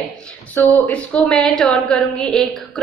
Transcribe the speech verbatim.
सो so, इसको मैं turn करूंगी एक